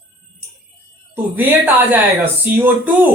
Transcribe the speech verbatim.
तो वेट आ जाएगा सी O two